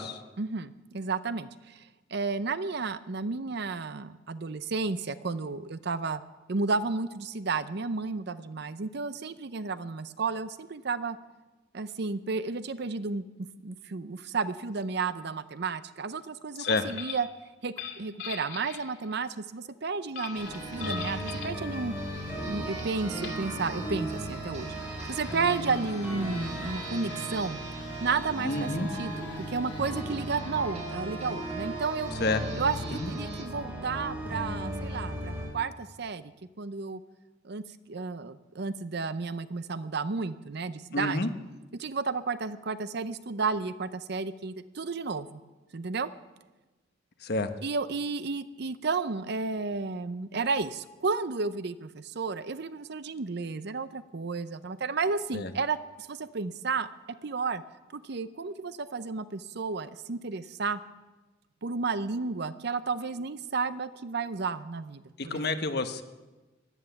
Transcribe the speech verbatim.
Uhum, exatamente. Eh, na minha na minha adolescência, quando eu estava eu mudava muito de cidade, minha mãe mudava demais, então eu sempre que entrava numa escola, eu sempre entrava, assim, per eu já tinha perdido um um fio, sabe, o fio da meada da matemática, as outras coisas eu Certo. conseguia recu recuperar, mas a matemática, se você perde realmente o fio da meada, você perde ali um um eu penso pensar eu penso assim até hoje, se você perde ali um uma conexão, nada mais faz Uhum. sentido, porque é uma coisa que liga na outra, liga a outra, né. Então eu eu Certo. acho que eu teria que voltar pra, sei lá, pra quarta série, que é quando eu antes hã, antes da minha mãe começar a mudar muito, né, de cidade, Uhum. eu tinha que voltar pra quarta quarta série e estudar ali, quarta série, quinta, tudo de novo, você entendeu? Certo. E eu e e então, eh, era isso. Quando eu virei professora, eu virei professora de inglês, era outra coisa, outra matéria, mas assim, Certo. era se você pensar, é pior, porque como que você vai fazer uma pessoa se interessar por uma língua que ela talvez nem saiba que vai usar na vida, E por como é que exemplo? você